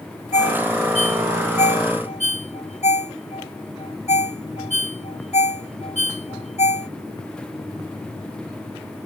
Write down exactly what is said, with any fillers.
(no speech)